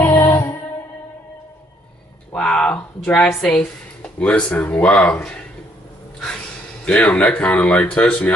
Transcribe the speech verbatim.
Wow. Drive safe. Listen, wow. Damn, that kind of like touched me.